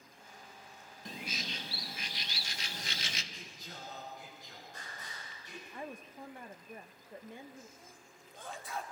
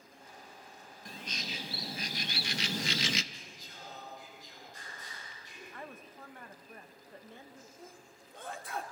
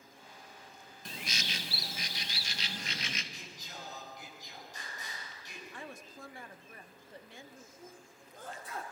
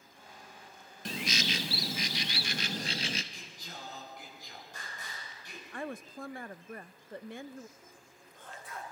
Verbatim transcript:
I was plumb out of breath, but men who... What the...